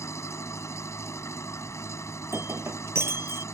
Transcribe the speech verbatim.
(no speech)